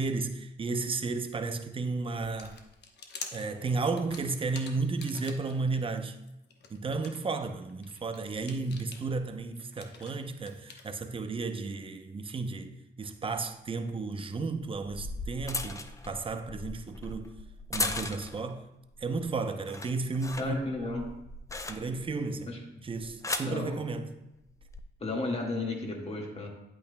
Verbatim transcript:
seres, e esses seres parece que tem uma é, tem algo que eles querem muito dizer para a humanidade. Então é muito foda, mano, muito foda. E aí mistura também física quântica, essa teoria de, enfim, de espaço-tempo junto ao mesmo tempo, passado, presente e futuro, uma coisa só. É muito foda, cara. Eu tenho esse filme. Cara, que legal. Um grande filme, assim. Acho... Disso. Super recomendo. Vou dar uma olhada nele aqui depois, cara.